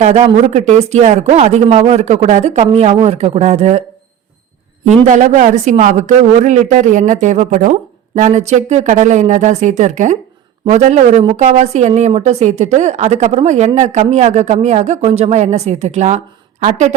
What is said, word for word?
அதான் முறுக்கு டேஸ்டியா இருக்கும். அதிகமாகவும் இருக்கக்கூடாது, கம்மியாகவும் இருக்கக்கூடாது. இந்த அளவு அரிசி மாவுக்கு ஒரு லிட்டர் எண்ணெய் தேவைப்படும். நான் செக்கு கடலை எண்ணெய் தான் சேர்த்துருக்கேன். முதல்ல ஒரு முக்கால்வாசி எண்ணெயை மட்டும் சேர்த்துட்டு அதுக்கப்புறமா எண்ணெய் கம்மியாக கம்மியாக கொஞ்சமாக எண்ணெய் சேர்த்துக்கலாம். அட்